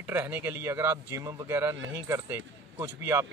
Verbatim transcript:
रहने के लिए अगर आप जिम वगैरह नहीं करते, कुछ भी आप